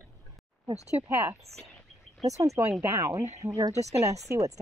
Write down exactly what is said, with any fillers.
There's two paths. This one's going down. We're just gonna see what's down.